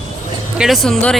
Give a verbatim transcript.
କେଡ଼େ ସୁନ୍ଦର